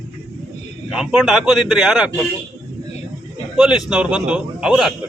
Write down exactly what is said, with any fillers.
Compound ಹಾಕೋದಿದ್ರೆ ಯಾರು ಹಾಕ್ಬೇಕು? ಪೊಲೀಸ್ನವ್ರು ಬಂದು ಅವ್ರು ಹಾಕ್ಬೇಕು.